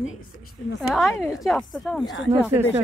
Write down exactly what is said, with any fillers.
Neyse işte nasıl. E, aynı iki hafta tamam işte. Ya, nasıl